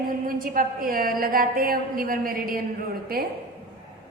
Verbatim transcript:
मुंशी पाप लगाते हैं लीवर मेरिडियन रोड पे।